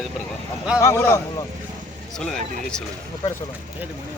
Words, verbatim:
சொல்லுங்க எப்படி சொல்லுங்க.